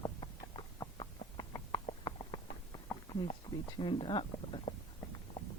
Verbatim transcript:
Needs to be tuned up, but